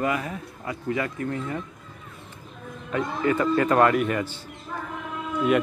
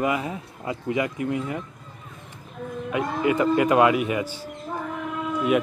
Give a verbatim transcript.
है आज पूजा की हुई है, एतवारी है आज।